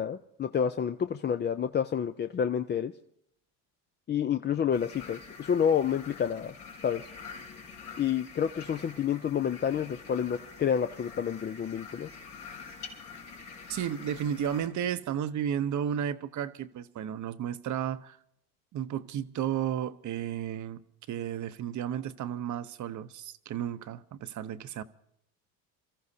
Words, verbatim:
no te basan en tu personalidad, no te basan en lo que realmente eres. Y incluso lo de las citas, eso no, no implica nada, ¿sabes? Y creo que son sentimientos momentáneos los cuales no crean absolutamente ningún vínculo. Sí, definitivamente estamos viviendo una época que, pues bueno, nos muestra un poquito eh, que definitivamente estamos más solos que nunca, a pesar de que sea